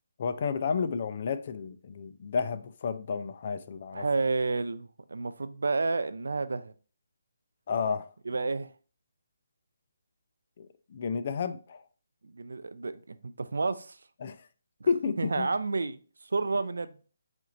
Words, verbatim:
هو كانوا بيتعاملوا بالعملات ال- الذهب وفضة ونحاس اللي أعرفه. حلو، المفروض بقى انها ذهب. اه. يبقى ايه؟ جنيه ذهب. جن- ده- انت في مصر؟ يا عمي سرة من الذهب.